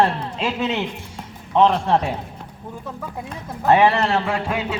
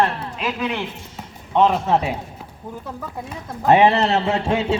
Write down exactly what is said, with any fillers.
eight minutes. Oras natin. Puro tambak, kanina tambak. Ayan na, number twenty.